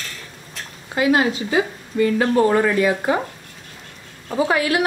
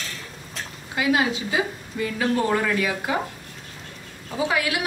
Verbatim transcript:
കൈ നനച്ചിട്ട് വീണ്ടും ബോൾ റെഡിയാക്കുക. അപ്പോൾ കയ്യിൽ